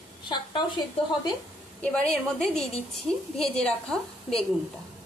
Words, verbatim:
শাকটাও সেদ্ধ হবে। এবারে এর মধ্যে দিয়ে দিচ্ছি ভেজে রাখা বেগুনটা।